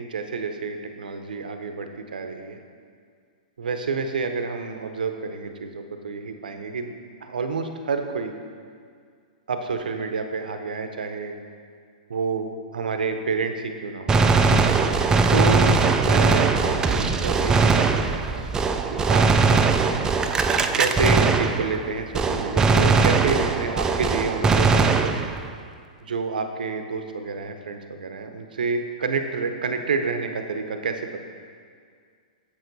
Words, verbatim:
जैसे जैसे टेक्नोलॉजी आगे बढ़ती जा रही है, वैसे वैसे अगर हम ऑब्जर्व करेंगे चीज़ों को तो यही पाएंगे कि ऑलमोस्ट हर कोई अब सोशल मीडिया पे आ गया है, चाहे वो हमारे पेरेंट्स ही क्यों ना हो। कैसे इस चीज़ को लेते हैं सोशल मीडिया को, कैसे इसने आपके लिए, जो आपके दोस्त वगैरह हैं, फ्रेंड्स वगैरह हैं, उनसे कनेक्ट कनेक्टेड रहने का तरीका कैसे बदला?